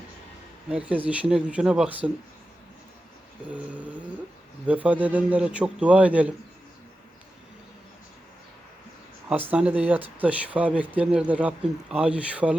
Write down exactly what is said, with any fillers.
Herkes işine gücüne baksın. Ee, vefat edenlere çok dua edelim. Hastanede yatıp da şifa bekleyenlere de Rabbim acil şifalar